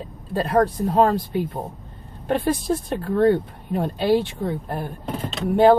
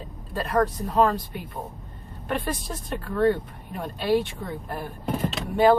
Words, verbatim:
that hurts and harms people. But if it's just a group, you know, an age group, a male